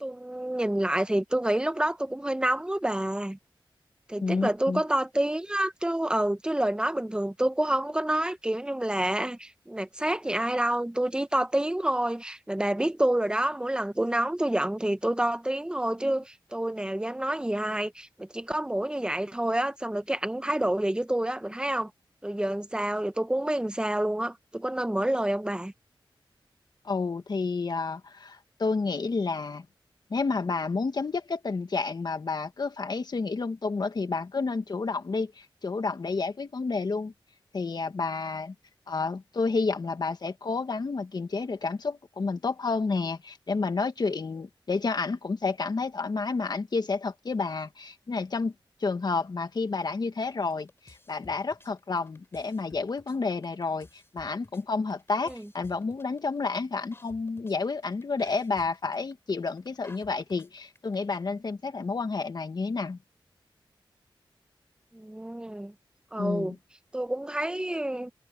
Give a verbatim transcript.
Tôi nhìn lại thì tôi nghĩ lúc đó tôi cũng hơi nóng á bà. Thì chắc là tôi Ừ. có to tiếng á, chứ ừ chứ lời nói bình thường tôi cũng không có nói kiểu như là nạt sát gì ai đâu, tôi chỉ to tiếng thôi. Mà bà biết tôi rồi đó, mỗi lần tôi nóng tôi giận thì tôi to tiếng thôi, chứ tôi nào dám nói gì ai. Mà chỉ có mỗi như vậy thôi á, xong rồi cái ảnh thái độ vậy với tôi á, mình thấy không? Rồi giờ làm sao, giờ tôi cũng không biết làm sao luôn á, tôi có nên mở lời không bà? Ồ thì à, tôi nghĩ là nếu mà bà muốn chấm dứt cái tình trạng mà bà cứ phải suy nghĩ lung tung nữa thì bà cứ nên chủ động đi, chủ động để giải quyết vấn đề luôn. Thì à, bà ờ, tôi hy vọng là bà sẽ cố gắng mà kiềm chế được cảm xúc của mình tốt hơn nè, để mà nói chuyện để cho ảnh cũng sẽ cảm thấy thoải mái mà ảnh chia sẻ thật với bà. Nên là trong trường hợp mà khi bà đã như thế rồi, bà đã rất thật lòng để mà giải quyết vấn đề này rồi mà ảnh cũng không hợp tác, Ừ. ảnh vẫn muốn đánh trống lảng và ảnh không giải quyết, ảnh cứ để bà phải chịu đựng cái sự như vậy, thì tôi nghĩ bà nên xem xét lại mối quan hệ này như thế nào. Ừ. Ừ. Ừ, tôi cũng thấy